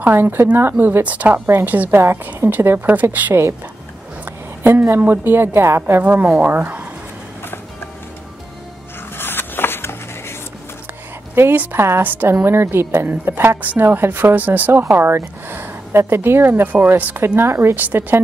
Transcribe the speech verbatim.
pine could not move its top branches back into their perfect shape. In them would be a gap evermore. Days passed and winter deepened. The packed snow had frozen so hard that the deer in the forest could not reach the tender